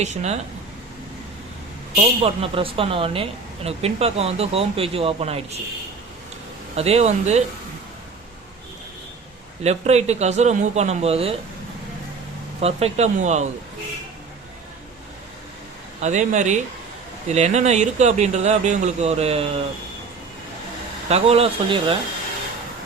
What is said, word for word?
Home பட்டனை press பண்ண உடனே எனக்கு பின்பக்கம் வந்து ஹோம் பேஜ் ஓப்பன் ஆகிடுச்சு. அதே வந்து லெஃப்ட் ரைட்டு கர்சரை மூவ் பண்ணும்போது பர்ஃபெக்டாக மூவ் ஆகுது. அதே மாதிரி இதில் என்னென்ன இருக்குது அப்படின்றத அப்படியே உங்களுக்கு ஒரு தகவலாக சொல்லிடுறேன்.